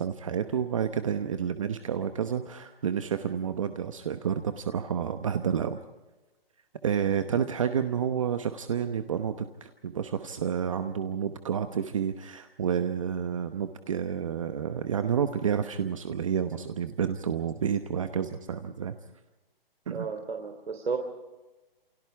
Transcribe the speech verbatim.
سنة في حياته وبعد كده ينقل لملك أو هكذا، لأن شايف إن موضوع الجواز في إيجار ده بصراحة بهدلة أوي. آه، تالت حاجة إن هو شخصيا يبقى ناضج، يبقى شخص آه، عنده نضج عاطفي ونضج، آه، يعني راجل يعرف يشيل مسؤولية ومسؤولية بنت وبيت وهكذا، فاهم ازاي؟ اه فاهمك، بس هو